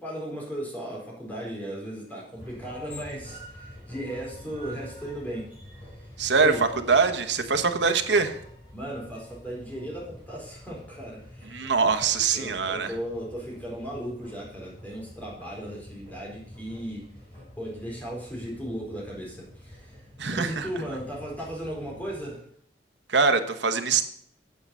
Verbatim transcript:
Falando algumas coisas só, a faculdade às vezes tá complicada, mas de resto, o resto tá indo bem. Sério, faculdade? Você faz faculdade de quê? Mano, eu faço faculdade de engenharia da computação, cara. Nossa senhora. Eu tô, eu tô ficando maluco já, cara. Tem uns trabalhos, umas atividades que pode deixar o sujeito louco da cabeça. Mas e tu, mano, tá, tá fazendo alguma coisa? Cara, tô fazendo